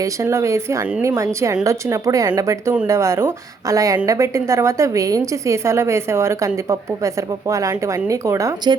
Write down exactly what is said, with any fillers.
బేషన్లో వేసి అన్నీ మంచి ఎండ వచ్చినప్పుడు ఎండబెడుతూ ఉండేవారు. అలా ఎండబెట్టిన తర్వాత వేయించి సీసాలో వేసేవారు. కందిపప్పు, పెసరపప్పు అలాంటివన్నీ కూడా